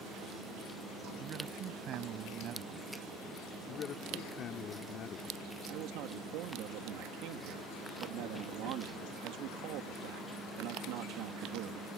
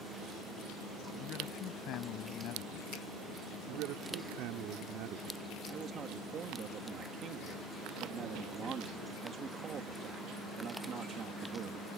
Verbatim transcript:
We've got a few family matters. We've got a few family matters. I was not informed of it when I came here, but Madame Blondie has recalled the fact, and I cannot count the word.